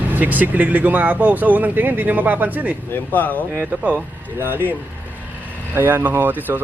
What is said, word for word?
Siksik liglig umaapaw. Sa unang tingin, hindi nyo mapapansin eh. Ayan pa, oh. Ito pa, oh. Ilalim. Ayan, mga hotis, oh.